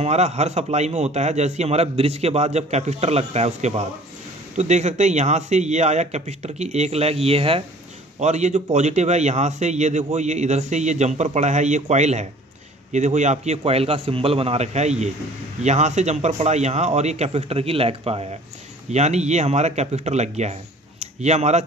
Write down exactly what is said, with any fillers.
हमारा हर सप्लाई में होता है। जैसे हमारा ब्रिज के बाद जब कैपेसिटर लगता है उसके बाद तो देख सकते हैं यहाँ से ये आया कैपेसिटर की एक लेग ये है, और ये जो पॉजिटिव है यहाँ से ये देखो ये इधर से ये जंपर पड़ा है, ये कॉइल है, ये देखो ये आपकी ये कॉइल का सिंबल बना रखा है, ये यहाँ से जंपर पड़ा यहाँ और ये कैपेसिटर की लेग पे आया है, यानी ये हमारा कैपेसिटर लग गया है। ये हमारा